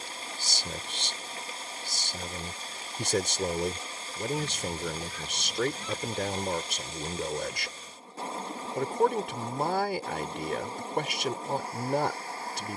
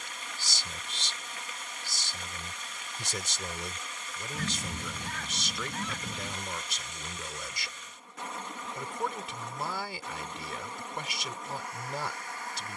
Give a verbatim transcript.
six, seven. He said slowly, wetting his finger and making straight up and down marks on the window ledge. But according to my idea, the question ought not to be